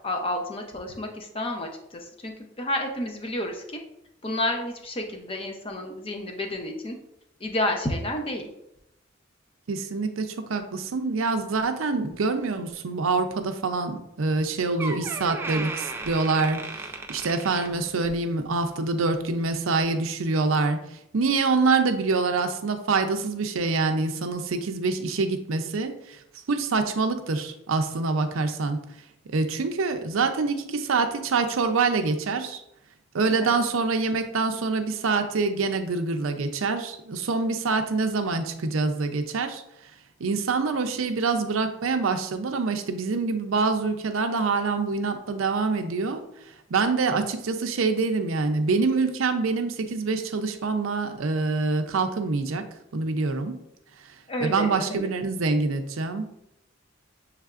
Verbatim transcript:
altında çalışmak istemem açıkçası. Çünkü her hepimiz biliyoruz ki bunlar hiçbir şekilde insanın zihni, bedeni için ideal şeyler değil. Kesinlikle çok haklısın. Ya zaten görmüyor musun bu Avrupa'da falan e, şey oluyor, iş saatlerini kısıtlıyorlar. İşte efendime söyleyeyim haftada dört gün mesaiye düşürüyorlar. Niye? Onlar da biliyorlar aslında faydasız bir şey yani insanın sekiz beş işe gitmesi full saçmalıktır aslına bakarsan. E, çünkü zaten iki iki saati çay çorbayla geçer. Öğleden sonra yemekten sonra bir saati gene gırgırla geçer. Son bir saati ne zaman çıkacağız da geçer. İnsanlar o şeyi biraz bırakmaya başladılar ama işte bizim gibi bazı ülkelerde halen bu inatla devam ediyor. Ben de açıkçası şey değilim yani. Benim ülkem benim sekiz beş çalışmamla e, kalkınmayacak. Bunu biliyorum. Ve ben Öyle, başka öyle. birilerini zengin edeceğim.